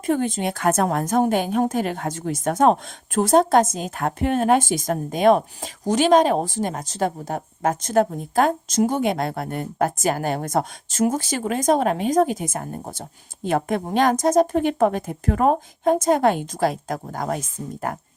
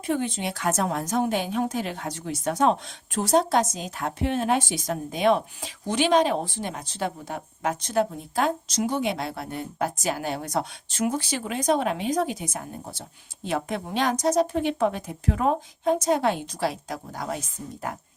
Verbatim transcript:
표기 중에 가장 완성된 형태를 가지고 있어서 조사까지 다 표현을 할 수 있었는데요. 우리말의 어순에 맞추다 보다 맞추다 보니까 중국의 말과는 맞지 않아요. 그래서 중국식으로 해석을 하면 해석이 되지 않는 거죠. 이 옆에 보면 차자 표기법의 대표로 형찰과 이두가 있다고 나와 있습니다.